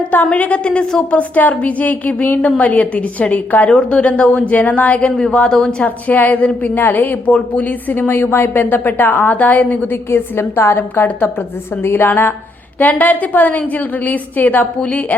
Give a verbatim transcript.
തമിഴകത്തിന്റെ super star വിജയ്ക്ക് വീണ്ടും വലിയ തിരിച്ചടി. കരൂർ ദുരന്തവും ജനനായകൻ വിവാദവും ചർച്ചയായതിനു പിന്നാലെ ഇപ്പോൾ പോലീസ് സിനിമയുമായി ബന്ധപ്പെട്ട ആദായ നികുതി കേസിലും താരം കടുത്ത പ്രതിസന്ധിയിലാണ്. രണ്ടായിരത്തി പതിനഞ്ചിൽ റിലീസ് ചെയ്ത പുലി